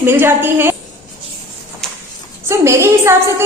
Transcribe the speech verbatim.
मिल जाती है। सो so, मेरे हिसाब से तो